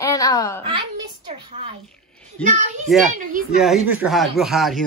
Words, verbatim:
And uh, I'm Mister Hyde. You, no, he's yeah, Xander. He's not yeah, he's Mister Hyde. We'll hide him.